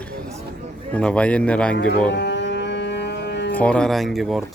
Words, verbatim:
Mana voyenniy rangi bor, qora rangi bor,